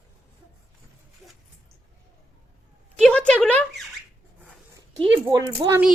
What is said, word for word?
কি হচ্ছে এগুলো? কি বলবো আমি?